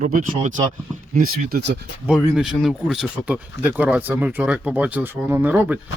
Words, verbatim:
робити, що оця не світиться, бо він ще не в курсі, що то декорація. Ми вчора як побачили, що воно не робить,